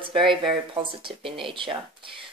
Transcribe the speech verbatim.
It's very, very positive in nature.